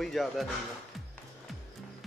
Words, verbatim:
कोई ज़्यादा नहीं है।